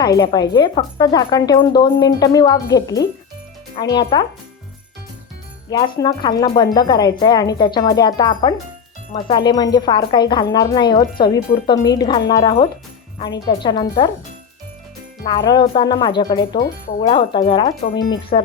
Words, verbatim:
राहिल्या पाहिजे. फक्त झाकण ठेवून दोन मिनटं मी वाफ घेतली आणि आता गॅस ना खालनं बंद करायचं आहे आणि त्याच्यामध्ये आता आपण मसाले म्हणजे फार काही घालणार नाही आहोत. चवीपुरतं मीठ घालणार आहोत आणि त्याच्यानंतर नारळ होता ना माझ्याकडे, तो कोवळा होता जरा, तो मी मिक्सर